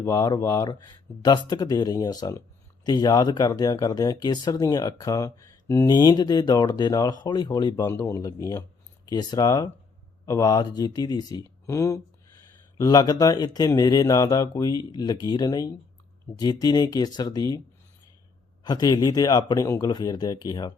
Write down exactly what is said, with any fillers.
ਵਾਰ-ਵਾਰ ਦਸਤਕ ਦੇ ਰਹੀਆਂ ਸਨ ਤੇ ਯਾਦ ਕਰਦਿਆਂ ਕਰਦਿਆਂ ਕੇਸਰ ਦੀਆਂ ਅੱਖਾਂ ਨੀਂਦ ਦੇ ਦੌੜ ਦੇ ਨਾਲ ਹੌਲੀ-ਹੌਲੀ ਬੰਦ ਹੋਣ ਲੱਗੀਆਂ। ਕੇਸਰਾ, ਆਵਾਜ਼ ਜੀਤੀ ਦੀ ਸੀ। ਹੂੰ, ਲੱਗਦਾ ਇੱਥੇ ਮੇਰੇ ਨਾਂ ਦਾ ਕੋਈ ਲਕੀਰ ਨਹੀਂ। ਜੀਤੀ ਨੇ ਕੇਸਰ ਦੀ ਹਥੇਲੀ ਤੇ ਆਪਣੀ ਉਂਗਲ ਫੇਰਦਿਆਂ ਕਿਹਾ।